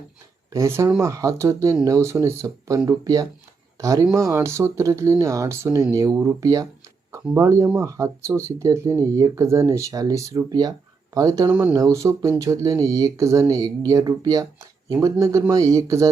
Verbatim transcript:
ભેંસણમાં હાથોતેર નવસો ને છપ્પન રૂપિયા, ધારીમાં આઠસો ત્રીસ ને આઠસો ને નેવું રૂપિયા, ખંભાળિયામાં સાતસો સિત્યાસી ને એક હજાર ને ચાલીસ રૂપિયા, પાલીતાણામાં નવસો પંચોતેર ને એક હજાર ને અગિયાર રૂપિયા, હિંમતનગરમાં એક હજાર